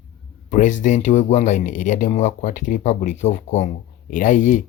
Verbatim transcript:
Pulezidenti w'eggwanga lino erya Democratic Republic of Congo era ye